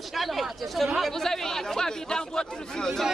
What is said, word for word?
Vous avez une fois vu dans votre